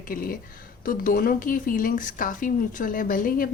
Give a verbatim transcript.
के लिए, तो दोनों की फीलिंग्स काफ़ी म्यूचुअल है। भले ही